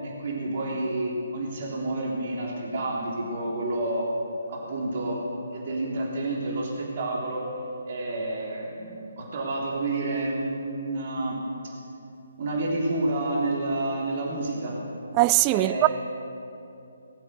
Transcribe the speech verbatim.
e quindi poi ho iniziato a muovermi in altri campi, tipo quello appunto dell'intrattenimento e dello spettacolo. E ho trovato, come dire, un- una via di fuga nel- nella musica. Eh sì, mi ricordo. E